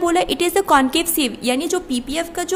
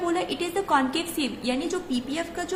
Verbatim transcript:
बोला it is the concave सिव, यानी जो पीपीएफ का जो